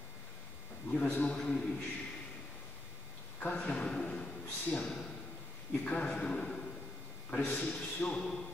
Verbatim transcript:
невозможные вещи. Как я могу всем и каждому просить все,